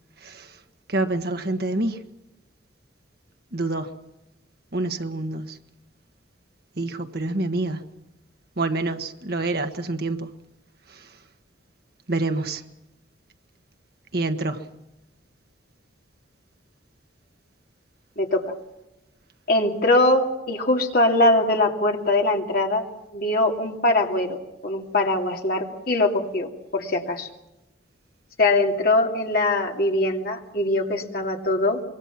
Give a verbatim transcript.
¿Qué va a pensar la gente de mí? Dudó unos segundos y dijo, pero es mi amiga. O al menos lo era hasta hace un tiempo. Veremos. Y entró. Me toca. Entró y justo al lado de la puerta de la entrada vio un paragüero con un paraguas largo y lo cogió, por si acaso. Se adentró en la vivienda y vio que estaba todo